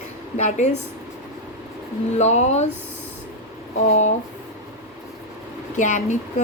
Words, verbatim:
that is laws of chemical